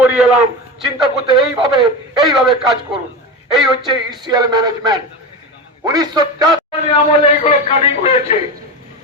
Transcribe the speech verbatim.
করিয়ে এলাম, চিন্তা করতে এইভাবে এইভাবে কাজ করুন। এই হচ্ছে ইসিএল ম্যানেজমেন্ট। উনিশশো তেয়াত্তর আমলে এইগুলো কাটিং হয়েছে।